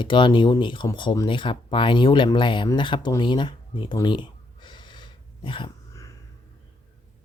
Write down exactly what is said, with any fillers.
แล้วก็นิ้วนี่คมๆนะครับปลายนิ้วแหลมๆนะครับตรงนี้นะนี่ตรงนี้นะครับ